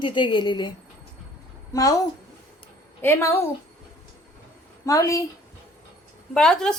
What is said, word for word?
तिथे गेलेली. माऊ, ए माऊ, माऊली, बाळा तुला